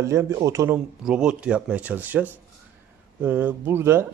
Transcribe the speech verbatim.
bir otonom robot yapmaya çalışacağız. Burada